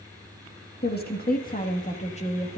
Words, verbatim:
There was complete silence after Julia